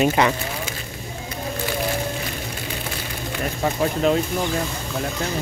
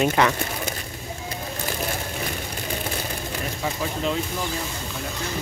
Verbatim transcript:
Vem cá. Esse pacote dá oito e noventa, vale a pena.